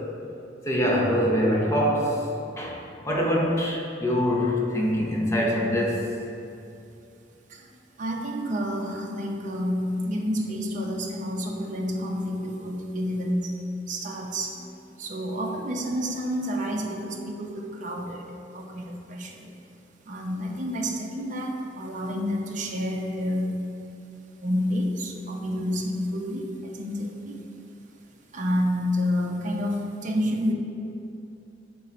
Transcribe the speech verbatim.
So yeah, those were my thoughts. What about your thinking, insights on this? I think uh, like um, giving space to others can also prevent conflict before it even starts. So often misunderstandings arise because people feel crowded or kind of pressured. And I think by stepping back, allowing them to share their own pace, or maybe listening fully, attentively, and uh, kind of tension